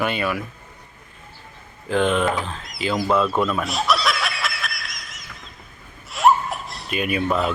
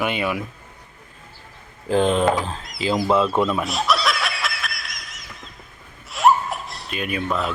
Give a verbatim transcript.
Ngayon, uh, yung bago naman. Yan yung bago.